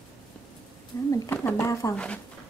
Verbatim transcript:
Đó, mình cắt làm ba phần.